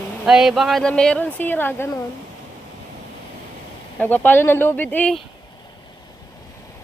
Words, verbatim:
Ay, baka na meron sira, ganon. Nagpapalo ng lubid eh.